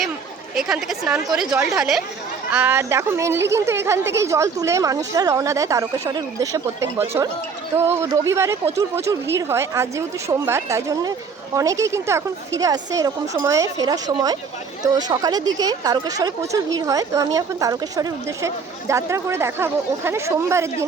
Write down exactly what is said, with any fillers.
এখান থেকে স্নান করে জল ঢালে। আর দেখো মেনলি কিন্তু এখান থেকেই জল তুলে মানুষরা রওনা দেয় তারকেশ্বরের উদ্দেশ্যে প্রত্যেক বছর। তো রবিবারে প্রচুর প্রচুর ভিড় হয়, আজ যেহেতু সোমবার তাই জন্য অনেকেই কিন্তু এখন ফিরে আসছে এরকম সময়ে, ফেরার সময়। তো সকালের দিকে তারকেশ্বরে প্রচুর ভিড় হয়। তো আমি এখন তারকেশ্বরের উদ্দেশ্যে যাত্রা করে দেখাবো। ওখানে সোমবারের দিন